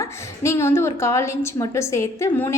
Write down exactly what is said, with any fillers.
நீங்கள் வந்து ஒரு கால் இன்ச் மட்டும் சேர்த்து மூணே